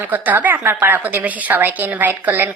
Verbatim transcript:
করতে হবে, আপনার পাড়া প্রতিবেশী সবাইকে ইনভাইট করলেন।